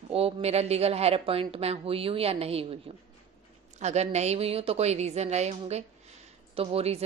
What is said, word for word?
वो मेरा legal higher appoint मैं हुई हूँ या नहीं हुई हूँ। अगर नहीं हुई हूँ तो कोई रीज़न रहे होंगे, तो वो रीज़न